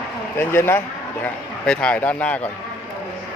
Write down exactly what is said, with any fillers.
เย็นๆนะเดี๋ยวไปถ่ายด้านหน้าก่อน